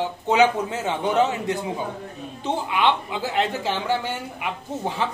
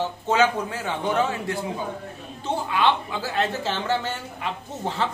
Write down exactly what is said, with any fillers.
कोल्हापुर में राघवराव and Deshmukh house. तो आप अगर एज ए कैमरामैन आपको वहाँ